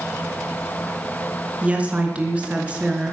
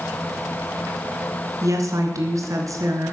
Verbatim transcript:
"Yes, I do," said Sarah.